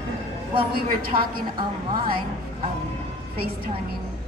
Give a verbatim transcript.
When we were talking online, um, FaceTiming